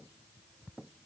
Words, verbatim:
(no speech)